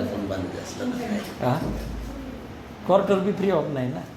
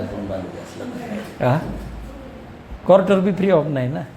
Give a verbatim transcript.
Quarter भी free of नाही ना.